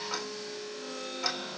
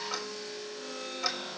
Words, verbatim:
(no speech)